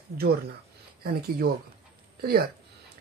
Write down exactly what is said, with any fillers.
जोड़ना यानी कि योग। क्लियर।